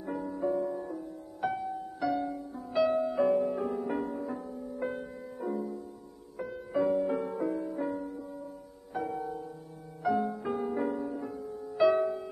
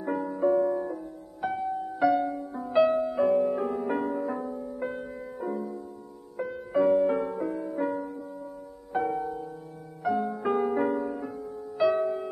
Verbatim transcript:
(no speech)